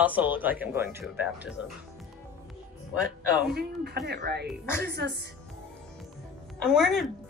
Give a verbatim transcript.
Also look like I'm going to a baptism. What? Oh. You didn't even put it right. What is this? I'm wearing